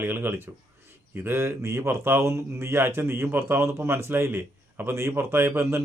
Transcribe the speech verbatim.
കളികൾ കളിച്ചു. ഇത് നീ പുറത്താവും, നീ അയച്ച നീയും പുറത്താവുമെന്ന് ഇപ്പോൾ മനസ്സിലായില്ലേ? അപ്പോൾ നീ പുറത്തായപ്പോൾ എന്തുണ്ട്?